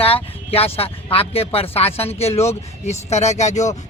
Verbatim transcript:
क्या आपके प्रशासन के लोग इस तरह का जो